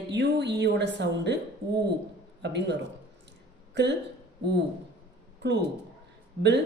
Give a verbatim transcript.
You ஈயோட sound ஊ அப்படின்னு வரும். Kill ஊ, clue, bill